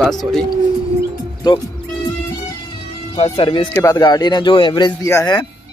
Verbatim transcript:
पास sorry. तो first service के बाद गाड़ी ने जो एवरेज दिया है